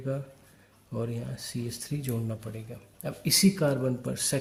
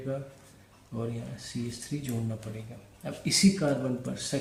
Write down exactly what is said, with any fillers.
और यहाँ C H three जोड़ना पड़ेगा। अब इसी कार्बन पर